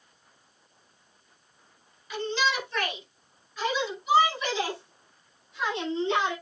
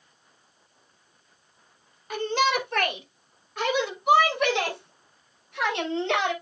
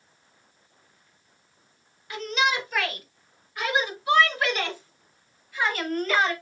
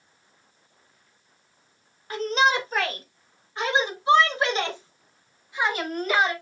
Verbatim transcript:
I'm not afraid. I was born for this. I am not afraid.